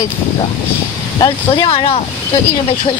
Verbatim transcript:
被捕的。然后昨天晚上就一直被吹。